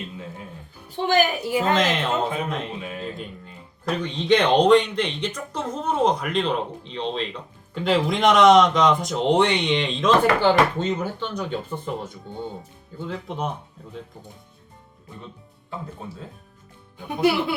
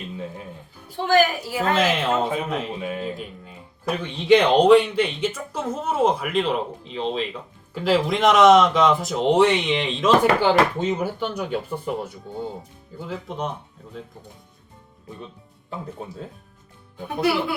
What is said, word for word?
있네. 소매 이게 소매 어 소매 부분에 이게 있네. 그리고 이게 어웨이인데 이게 조금 호불호가 갈리더라고 이 어웨이가. 근데 우리나라가 사실 어웨이에 이런 색깔을 도입을 했던 적이 없었어가지고 이것도 예쁘다. 이것도 예쁘고. 어 이거 딱 내 건데? 야 퍼스널